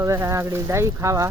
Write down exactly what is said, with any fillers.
હવે આગળ દાઈ ખાવા